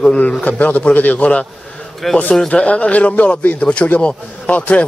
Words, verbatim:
Il campionato pure che dico ancora possono entrare, anche il Rombiolo ha vinto, perciò vogliamo al tre